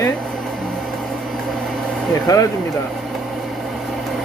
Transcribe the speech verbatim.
네, 갈아줍니다.